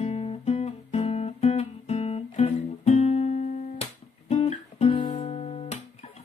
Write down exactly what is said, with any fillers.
(no speech)